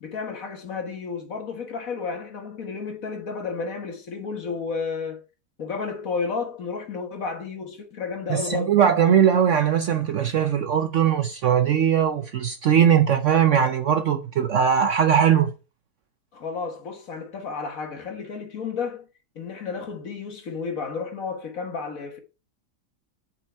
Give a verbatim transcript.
بتعمل حاجه اسمها دي يوز، برضه فكره حلوه. يعني احنا ممكن اليوم الثالث ده بدل ما نعمل الثري بولز و... وجبل الطويلات نروح نويبع دي يوز، فكره جامده قوي بس برضه. نويبع جميلة أوي، يعني مثلا بتبقى شايف الأردن والسعودية وفلسطين، أنت فاهم، يعني برضو بتبقى حاجة حلوة. خلاص بص هنتفق على حاجه، خلي ثالث يوم ده ان احنا ناخد دي يوز في نويبع، نروح نقعد في كامب على